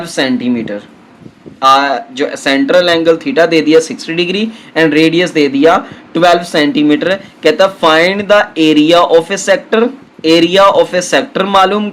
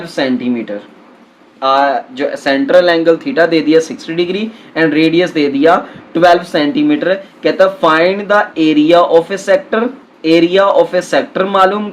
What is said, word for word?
Centimetre. आ, जो central angle theta दे दिया sixty degree and radius दे दिया ट्वेल्व सेंटीमीटर। कहता find the area of A sector, area of A sector मालूम